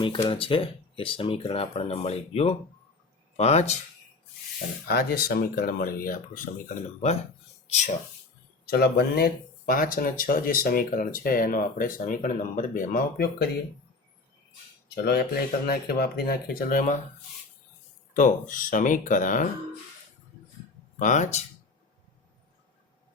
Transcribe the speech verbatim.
સમીકરણ છે એ સમીકરણ આપણને મળી ગયું પાંચ અને આ જે સમીકરણ મળ્યું એ આપણું સમીકરણ નંબર છ. ચલો બંને પાંચ અને છ જે સમીકરણ છે એનો આપણે સમીકરણ નંબર બે માં ઉપયોગ કરીએ. ચલો એપ્લાય કરી નાખીએ, વાપરી નાખીએ. ચલો એમાં તો સમીકરણ પાંચ